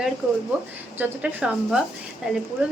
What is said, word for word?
share করবো যতটা সম্ভব, তাহলে পুরো